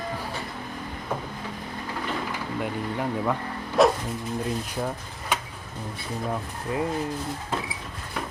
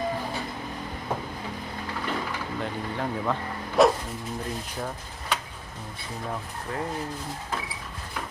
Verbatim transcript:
Dali lang, di ba? Nandun rin siya. Okay lang, friend.